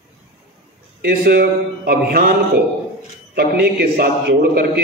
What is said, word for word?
इस अभियान को तकनीक के साथ जोड़ करके